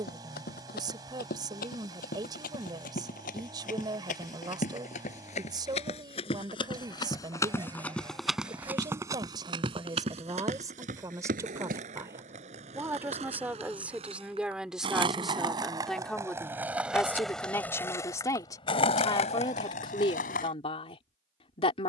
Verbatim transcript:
The superb saloon had eighty windows, each window having a lustre, lit solely when the Caliph spent the evening. The Persian thanked him for his advice and promised to profit by it. Well, I dress myself as a citizen, go and disguise yourself, and then come with me. As to the connection with the state, the time for it had clearly gone by. That